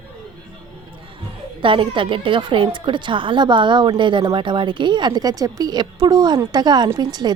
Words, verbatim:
దానికి తగ్గట్టుగా ఫ్రేమ్స్ కూడా చాలా బాగా ఉండేదన్నమాట వాడికి. అందుకని చెప్పి ఎప్పుడూ అంతగా అనిపించలేదు.